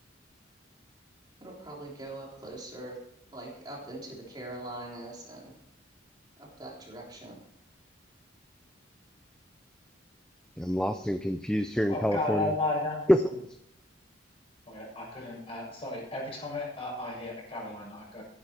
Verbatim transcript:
It'll probably go up closer, like up into the Carolinas and up that direction. I'm lost and confused here in oh, California. Carolina. I couldn't, uh, sorry, every time I, uh, I hear Carolina, I go,